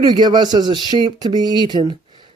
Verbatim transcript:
to give us as a sheep to be eaten.